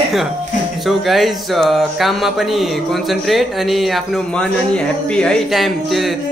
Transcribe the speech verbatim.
so guys काममा पनि concentrate अनि आफ्नो मन अनि ह्याप्पी है टाइम